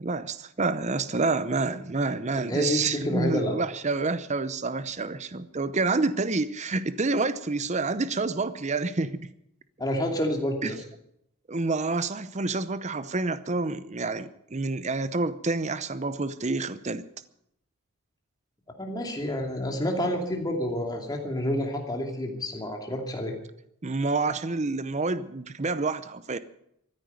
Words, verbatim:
لا يا اسطى، لا يا اسطى، لا ما ما ما هي دي الشركه الوحيده اللي وحشه قوي، وحشه قوي الصراحه، وحشه قوي وحشه قوي. كان عندي التاني التاني وايت فريسو، عندي تشارلز باركلي يعني. انا مش عارف تشارلز باركلي اصلا. ما صح الفل، تشارلز باركلي حرفيا يعتبر يعني من يعني يعتبر تاني احسن باور فورورد في التاريخ والتالت. ماشي يعني، انا سمعت عنه كتير برضه، سمعت ان جوردن حط عليه كتير بس ما اتفرجتش عليه. ما هو عشان ما هو بيلعب لوحده حرفيا.